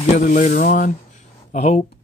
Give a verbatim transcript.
together later on, I hope.